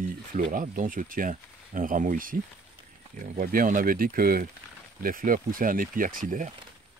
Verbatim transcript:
Flora, dont je tiens un rameau ici. Et on voit bien, on avait dit que les fleurs poussaient en épi axillaire.